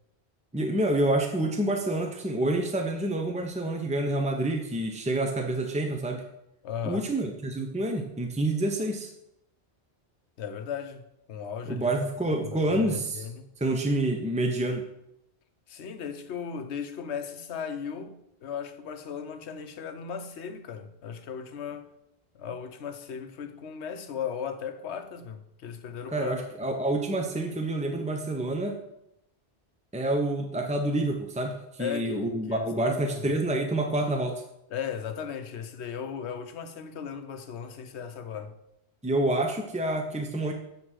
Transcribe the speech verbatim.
E, meu, eu acho que o último Barcelona, tipo assim, hoje a gente tá vendo de novo um Barcelona que ganha do Real Madrid, que chega nas cabeças da Champions, sabe? O Aham, último, meu, tinha sido com ele, em quinze dezesseis. é verdade. Com o auge O ali Barça do, ficou, do ficou anos Florentino. sendo um time mediano. Sim, desde que o, desde que o Messi saiu, eu acho que o Barcelona não tinha nem chegado numa semi, cara. Acho que a última, a última semi foi com o Messi, ou, ou até quartas, meu. Que eles perderam Cara, eu acho pra. que a, a última semi que eu me lembro do Barcelona é o, aquela do Liverpool, sabe? É, Que que, o, que Ba- o eles Barça mete não. três na ida e toma quatro na volta. É, exatamente. Esse daí é, o- é a última semi que eu lembro do Barcelona sem ser essa agora. E eu acho que, a, que eles tomam